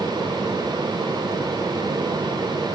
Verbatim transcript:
(no speech)